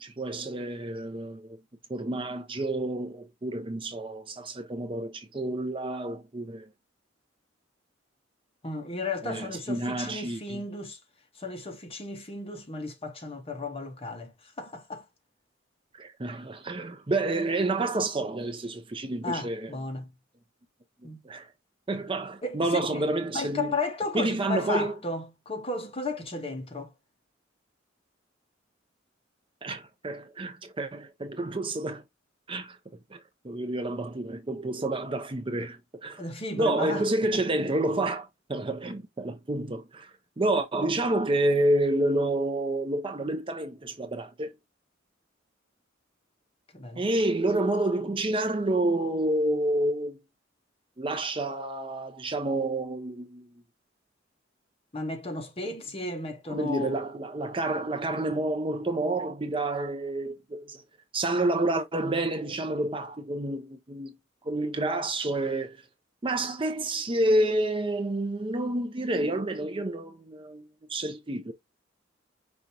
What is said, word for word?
ci può essere formaggio, oppure, che ne so, salsa di pomodoro e cipolla, oppure Mm, In realtà sono eh, i sofficini spinaci. Findus, sono i sofficini Findus, ma li spacciano per roba locale. Beh, è una pasta sfoglia questi sofficini Ah, invece, buona. Mm. ma E, no, no, sono senti, veramente ma il se- capretto Quindi cos- com'è fanno poi. fatto? Co- cos- cos'è che c'è dentro? Cioè, è composto da. Non mi viene la battuta, è composta da, da fibre. Da fibre, No, e ma... cos'è che c'è dentro? Lo fa. Appunto. No, diciamo che lo, lo fanno lentamente sulla brace Che bello. e il loro modo di cucinarlo lascia, diciamo, Ma mettono spezie, come dire, mettono... la, la- la car- la carne mo- molto morbida e sanno lavorare bene, diciamo, le parti con, con il grasso e- ma spezie non direi, almeno io non, non ho sentito.